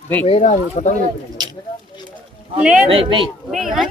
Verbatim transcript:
Wait. Wait. Wait.